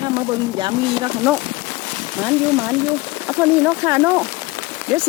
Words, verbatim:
ถ้ามาเบิ่งยามลีแล้วค่ะเนาะหมานอยู่หมานอยู่เอาเท่านี้เนาะค่ะเนาะเดี๋ยว